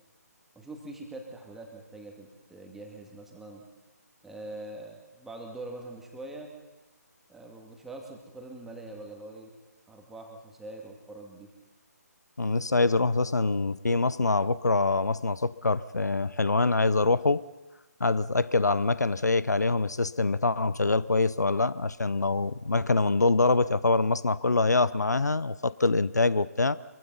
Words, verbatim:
واشوف في شيكات تحويلات محتاجه تتجهز مثلا. آه بعد الدوره مثلا بشويه آه ببقى شغال في التقارير الماليه بقى، اللي هو ايه ارباح وخسائر والحوارات دي. انا لسه عايز اروح اساسا في مصنع بكره، مصنع سكر في حلوان، عايز اروحه، عايز اتاكد على المكنه، اشيك عليهم السيستم بتاعهم شغال كويس ولا لا، عشان لو مكنه من دول ضربت يعتبر المصنع كله هيقف معاها وخط الانتاج وبتاع.